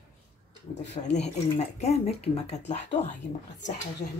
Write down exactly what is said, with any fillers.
نضيف عليه الماء كامل كما كتلاحظوا. ها هي ما بقات حتى حاجه هنا.